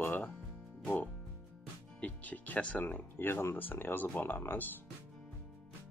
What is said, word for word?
bu ikki kasrning yig'indisini yozib olamiz.